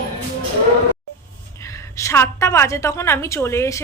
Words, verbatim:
সাতটা বাজে তখন আমি চলে এসে